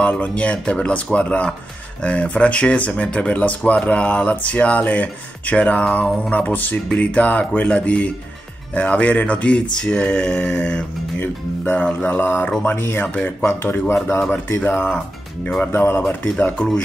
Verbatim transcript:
niente per la squadra eh, francese, mentre per la squadra laziale c'era una possibilità, quella di eh, avere notizie eh, da, dalla Romania per quanto riguarda la partita, riguardava la partita Cluj